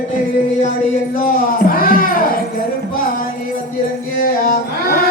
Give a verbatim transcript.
அடியல்லோ கருப்பாணி வந்திருங்க